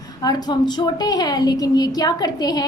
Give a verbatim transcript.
अर्थ हम छोटे हैं, लेकिन ये क्या करते हैं,